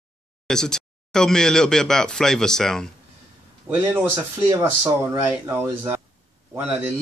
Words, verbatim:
So tell me a little bit about Flavour Sound. Well, you know, so Flavour Sound right now is uh, one of the